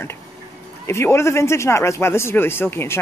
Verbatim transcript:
If you order the vintage, not res, wow, this is really silky and shiny.